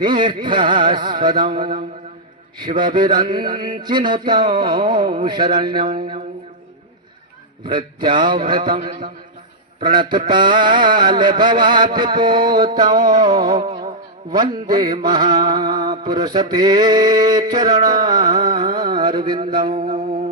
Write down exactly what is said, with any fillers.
तीर्थास्पदं शिवविरञ्चिनुतं शरण्यं भृत्यावृतं प्रणतपालभवातिपूतं वन्दे महापुरुषते चरणारविन्दम्।